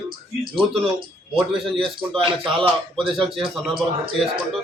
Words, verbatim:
యూత్ను motivation చేసుకుంటూ ఆయన చాలా ఉపదేశాలు చేసిన సందర్భాలు గుర్తు చేసుకుంటూ